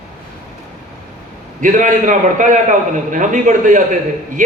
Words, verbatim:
जितना जितना बढ़ता जाता उतने उतने हम ही बढ़ते जाते थे।